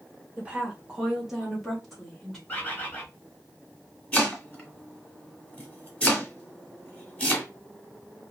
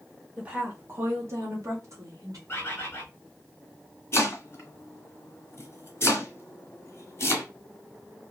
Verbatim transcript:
The path coiled down abruptly into...